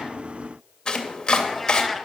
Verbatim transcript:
(no speech)